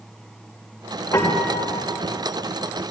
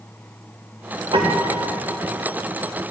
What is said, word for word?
(no speech)